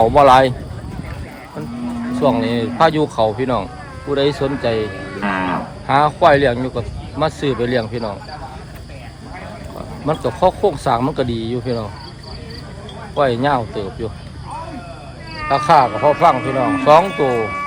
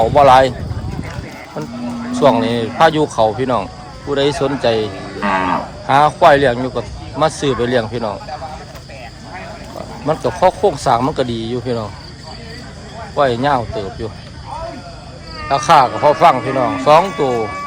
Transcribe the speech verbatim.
เขาบ่หลายมันช่วงนี้พายุเขาพี่น้องผู้ใดสนใจหาควายเลี้ยงอยู่กับมาซื้อไปเลี้ยงพี่น้องมันกับข้อโค้งสร้างมันก็ดีอยู่พี่น้องควายเง่าเติบอยู่ราคากับพอฟังพี่น้องสองตัว